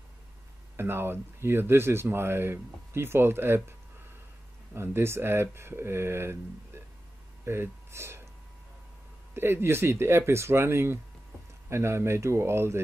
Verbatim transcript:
And now here, this is my default app, and this app, uh, it, it you see the app is running, and I may do all the